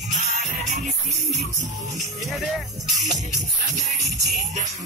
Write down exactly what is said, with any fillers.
Ini